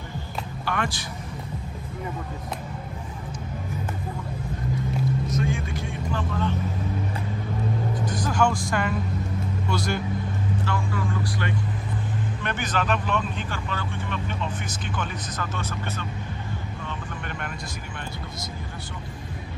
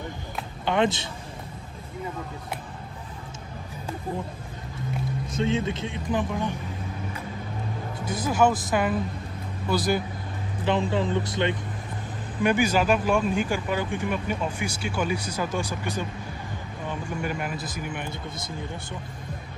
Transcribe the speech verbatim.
आज so ये देखिए इतना बड़ा, this is how San Jose downtown looks like. मैं भी ज़्यादा व्लॉग नहीं कर पा रहा हूँ क्योंकि मैं अपने ऑफिस के कॉलीग्स के साथ और सबके सब आ, मतलब मेरे मैनेजर सीनियर मैनेजर काफ़ी सीनियर है, सो